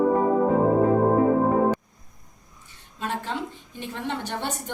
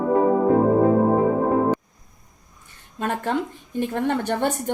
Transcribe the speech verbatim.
வணக்கம். இன்னைக்கு வந்து நம்ம ஜவ்வரிசி